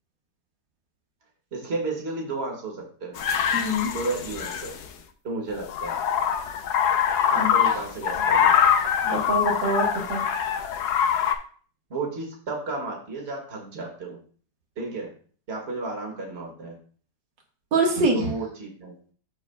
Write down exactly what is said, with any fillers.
इसके बेसिकली दो आंसर हो सकते हैं, दो या तीन आंसर तो मुझे लगता है वो चीज तब काम आती है जब थक जाते हो, ठीक है, या आपको जब आराम करना होता है, कुर्सी, वो चीज है